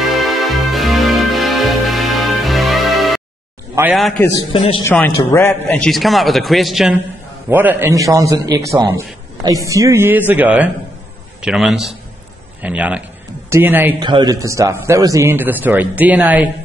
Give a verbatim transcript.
Ayaka's finished trying to rap, and she's come up with a question. What are introns and exons? A few years ago, gentlemen, and Yannick, D N A coded for stuff. That was the end of the story. D N A